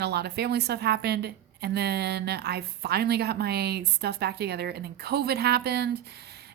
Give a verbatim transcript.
a lot of family stuff happened. And then I finally got my stuff back together, and then COVID happened.